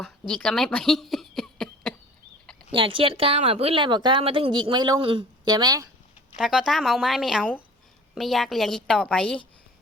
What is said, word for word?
หยิกก็ไม่ไป อย่าเชียดก้ามาพื้นเลยบอกก้ามาถึงหยิกไม่ลงใช่ไหมถ้าก็ท่าเอาไม้ไม่เอาไม่อยากเลี้ยงอีกต่อไป